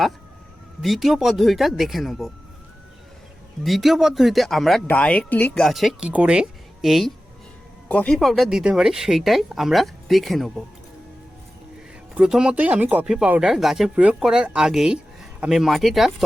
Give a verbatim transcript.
দ্বিতীয় পদ্ধতিটা দেখে নেব। দ্বিতীয় পদ্ধতিতে আমরা ডাইরেক্টলি গাছে কি করে এই কফি পাউডার দিতে পারি সেইটাই আমরা দেখে নেব। প্রথমতই আমি কফি পাউডার গাছে প্রয়োগ করার আগেই আমি মাটিটা